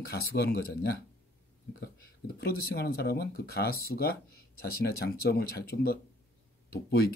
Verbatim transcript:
가수가 하는 거잖냐. 그러니까 프로듀싱 하는 사람은 그 가수가 자신의 장점을 잘 좀 더 돋보이게